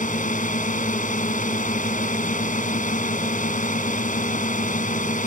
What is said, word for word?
(no speech)